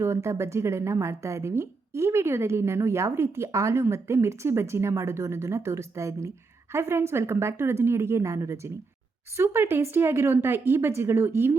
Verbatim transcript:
ಅಂತ ಬಜ್ಜಿಗಳನ್ನು ಮಾಡ್ತಾ ಇದ್ದೀವಿ. ಈ ವಿಡಿಯೋದಲ್ಲಿ ನಾನು ಯಾವ ರೀತಿ ಆಲೂ ಮತ್ತು ಮಿರ್ಚಿ ಬಜ್ಜಿನ ಮಾಡೋದು ಅನ್ನೋದನ್ನು ತೋರಿಸ್ತಾ ಇದ್ದೀನಿ. Hi friends, welcome back to Rajani ಅಡಿಗೆ. ನಾನು ರಜನಿ. ಸೂಪರ್ ಟೇಸ್ಟಿಯಾಗಿರುವಂಥ ಈ ಬಜ್ಜಿಗಳು ಈವ್ನಿಂಗ್